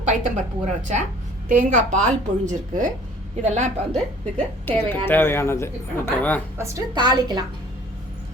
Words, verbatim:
பைத்தம்பருப்பு ஊற வச்சேன், தேங்காய் பால் பொழிஞ்சிருக்கு. இதெல்லாம் இப்போ வந்து இதுக்கு தேவையான தேவையானது. ஓகேவா? ஃபஸ்ட்டு தாளிக்கலாம்.